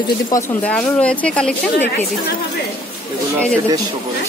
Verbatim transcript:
যদি পছন্দ হয় আরো রয়েছে কালেকশন দেখিয়ে দিচ্ছি। এই যে দেখুন